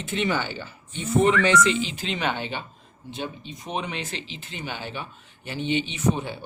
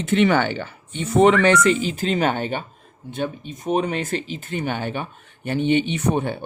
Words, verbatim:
ई three में आएगा, ई four में से ई थ्री में आएगा। जब ई फोर में से ई थ्री में आएगा यानी ये ई फोर है